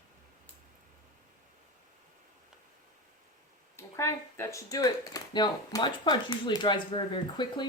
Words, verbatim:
Okay, that should do it. Now, Mod Podge usually dries very, very quickly.